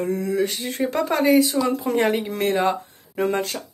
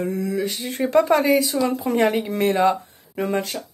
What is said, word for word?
Euh, je vais pas parler souvent de Première Ligue, mais là, le match